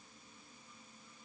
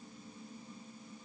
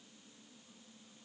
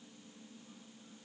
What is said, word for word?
(no speech)